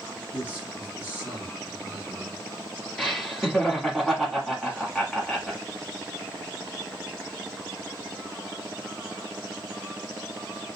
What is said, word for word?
This is the son of Roswell.